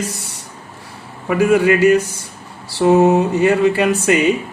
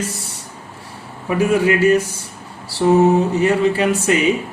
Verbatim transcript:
What is the radius? So here we can say